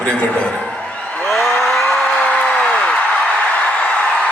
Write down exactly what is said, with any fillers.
പ്രിയപ്പെട്ടവരെ.